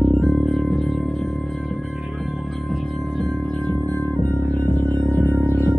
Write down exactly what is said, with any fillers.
(no speech)